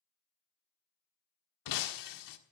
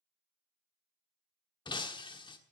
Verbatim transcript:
(no speech)